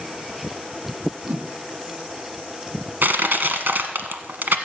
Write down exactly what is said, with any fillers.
(no speech)